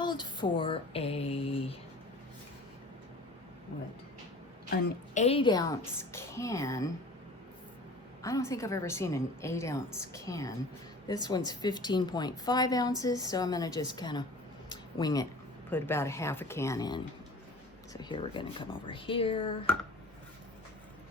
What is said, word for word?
called for a what an eight ounce can. I don't think I've ever seen an eight ounce can. This one's fifteen point five ounces, so I'm gonna just kind of wing it, put about a half a can in. So here we're gonna come over here.